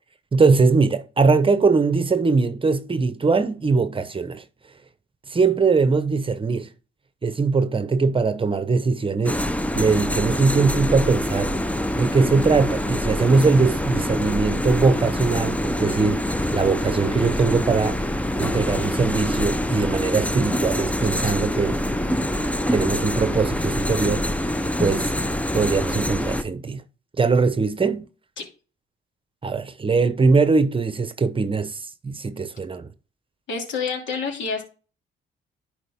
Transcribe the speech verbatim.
Entonces, mira, arranca con un discernimiento espiritual y vocacional. Siempre debemos discernir. Es importante que para tomar decisiones le dediquemos un tiempito a pensar de qué se trata. Y si hacemos el dis- discernimiento vocacional, es decir, la vocación que yo tengo para entregar un servicio y de manera espiritual es pensando que tenemos un propósito superior, pues podríamos encontrar sentido. ¿Ya lo recibiste? Sí. A ver, lee el primero y tú dices qué opinas y si te suena o no. Estudiar teología